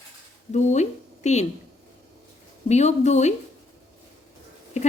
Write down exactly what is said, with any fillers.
দুই তিন, বিয়োগ দুই